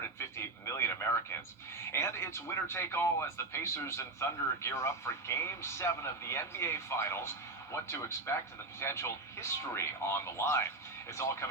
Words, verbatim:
fifty million Americans. And it's winner-take-all as the Pacers and Thunder gear up for Game seven of the N B A Finals. What to expect and the potential history on the line. It's all coming